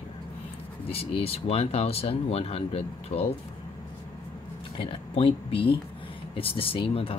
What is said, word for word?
This is one thousand one hundred twelve, and at point B it's the same, one thousand